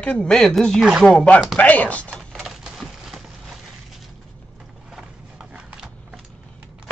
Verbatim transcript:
Man, this year's going by fast.